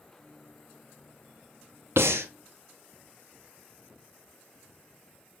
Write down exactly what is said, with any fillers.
(no speech)